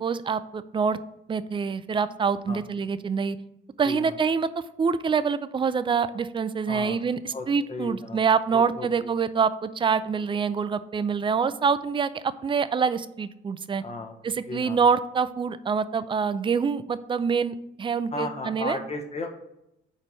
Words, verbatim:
Suppose आप north में थे, फिर आप साउथ इंडिया हाँ। चले गए चेन्नई, तो जी कहीं न हाँ। कहीं मतलब फूड के लेवल पे बहुत ज़्यादा डिफरेंसेस हैं। हाँ, इवन बहुत स्ट्रीट सही फूड्स में हाँ, आप स्ट्रीट नॉर्थ में फूड में। देखोगे तो आपको चाट मिल रही हैं, गोलगप्पे मिल रहे हैं और साउथ इंडिया के अपने अलग स्ट्रीट फूड्स हैं। हाँ, जी बेसिकली हाँ। नॉर्थ का फूड अ, मतलब अ, गेहूँ मतलब मेन है उनके हाँ, हाँ, खाने में। आटे से